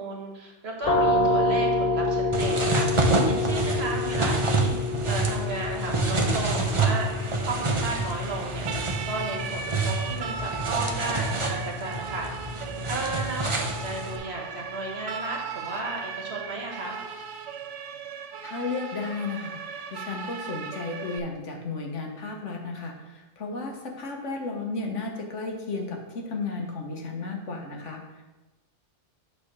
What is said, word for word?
นแล้วก็มีตัวเลขผลลัพธ์ชัดเจนค่ะอย่างเช่นนะคะเวลาที่เอ่อทำงานนะคะลดลงหรือว่าข้อผิดพลาดน้อยลงเนี่ยก็เน้นผลกระทบที่มันจับต้องได้กระจ่างค่ะถ้าเราสนใจตัวอย่างจากหน่วยงานรัฐหรือว่าเอกชนไหมอะคะถ้าเลือกได้นะคะดิฉันก็สนใจตัวอย่างจากหน่วยงานภาครัฐนะคะเพราะว่าสภาพแวดล้อมเนี่ยน่าจะใกล้เคียงกับที่ทำงานของดิฉันมากกว่านะคะ